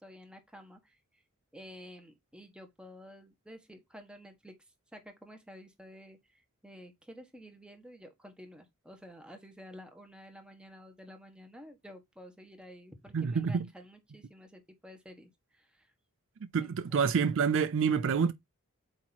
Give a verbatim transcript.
estoy en la cama em, y yo puedo decir, cuando Netflix saca como ese aviso de eh, ¿quieres seguir viendo? Y yo continuar. O sea, así sea la una de la mañana, dos de la mañana, yo puedo seguir ahí porque me enganchan muchísimo ese tipo de series. Tú, tú- tú así en plan de, ni me preguntes.